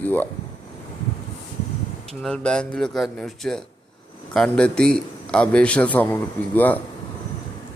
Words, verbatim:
National ബാങ്കിലൊക്കെ അന്വേഷിച്ച് കണ്ടെത്തി അപേക്ഷ സമർപ്പിക്കുക.